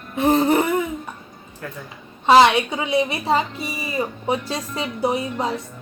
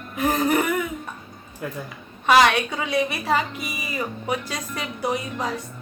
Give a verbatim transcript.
हाँ, एक रूल ये भी था कि वो सिर्फ दो ही बस